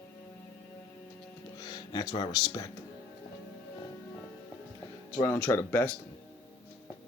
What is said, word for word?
And that's why I respect them. That's why I don't try to best them.